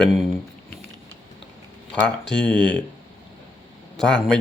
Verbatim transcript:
เป็นพระที่สร้างไม่